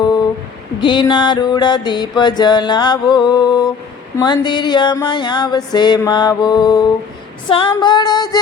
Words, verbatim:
ઘીના રૂડા દીપ જલાવો, મંદિરિયામાં આવશે માવો. સાંભળજે